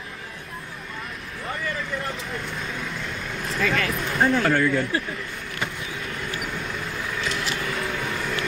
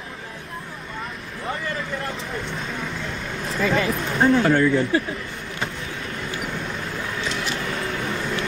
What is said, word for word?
Alright guys. Oh no, oh, no you're good.